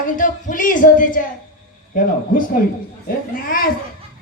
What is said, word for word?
আমি তো পুলিশ হতে চাই। কেন ঘুষ খাবি? না